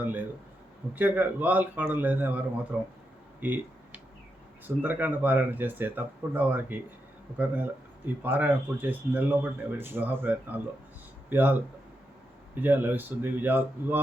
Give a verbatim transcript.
లేదు. ముఖ్యంగా వివాహాలు కావడం లేదనే వారు మాత్రం ఈ సుందరకాండ పారాయణ చేస్తే తప్పకుండా వారికి ఒక నెల ఈ పారాయణ పూర్తి చేసిన నెలలో బట్టి వీరికి వివాహ ప్రయత్నాల్లో వివాహాలు విజయాలు లభిస్తుంది. విజయ వివాహ